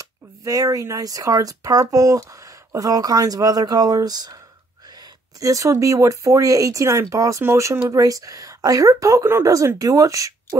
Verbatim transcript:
Very nice cards. Purple with all kinds of other colors. This would be what forty-eight eighty-nine Boss Motion would race. I heard Pocono doesn't do much